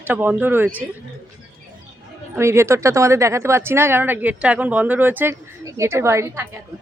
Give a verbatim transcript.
এটা বন্ধ রয়েছে, আমি ভেতরটা তোমাদের দেখাতে পাচ্ছি না, কেননা গেটটা এখন বন্ধ রয়েছে। গেটের বাইরে